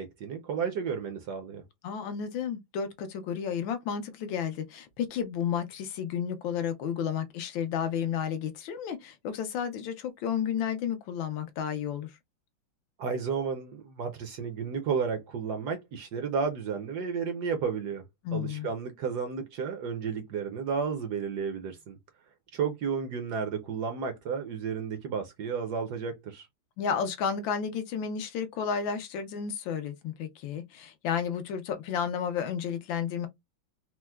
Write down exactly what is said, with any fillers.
gerektiğini kolayca görmeni sağlıyor. A, anladım. Dört kategoriye ayırmak mantıklı geldi. Peki bu matrisi günlük olarak uygulamak işleri daha verimli hale getirir mi? Yoksa sadece çok yoğun günlerde mi kullanmak daha iyi olur? Eisenhower'ın matrisini günlük olarak kullanmak işleri daha düzenli ve verimli yapabiliyor. Hımm. Alışkanlık kazandıkça önceliklerini daha hızlı belirleyebilirsin. Çok yoğun günlerde kullanmak da üzerindeki baskıyı azaltacaktır. Ya, alışkanlık hâline getirmenin işleri kolaylaştırdığını söyledin peki. Yani bu tür to planlama ve önceliklendirme